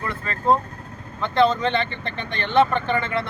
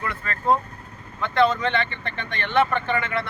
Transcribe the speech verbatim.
ಗೊಳಿಸಬೇಕು ಮತ್ತು ಅವ್ರ ಮೇಲೆ ಹಾಕಿರ್ತಕ್ಕಂಥ ಎಲ್ಲ ಪ್ರಕರಣಗಳನ್ನು